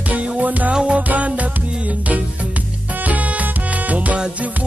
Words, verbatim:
iwo nawo vandapinduke mumadzifu